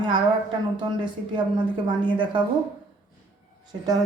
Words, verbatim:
আমি আরও একটা নতুন রেসিপি আপনাদেরকে বানিয়ে দেখাবো, সেটা